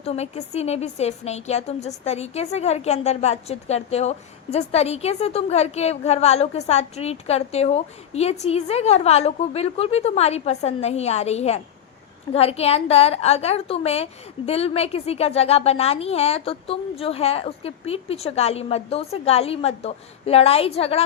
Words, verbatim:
तुम्हें किसी ने भी सेफ़ नहीं किया। तुम जिस तरीके से घर के अंदर बातचीत करते हो, जिस तरीके से तुम घर के घर वालों के साथ ट्रीट करते हो, ये चीज़ें घर वालों को बिल्कुल भी तुम्हारी पसंद नहीं आ रही है। घर के अंदर अगर तुम्हें दिल में किसी का जगह बनानी है तो तुम जो है उसके पीठ पीछे गाली मत दो, उसे गाली मत दो, लड़ाई झगड़ा